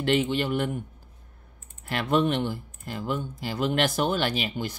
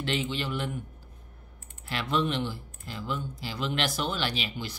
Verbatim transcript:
đi của Giao Linh. Hà Vân nè mọi người, Hà Vân, Hà Vân đa số là nhạc mười sáu